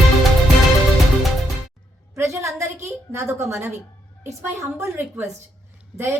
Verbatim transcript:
ప్రజలందరికీ నాదొక మనవి, ఇట్స్ మై హంబుల్ రిక్వెస్ట్, దయ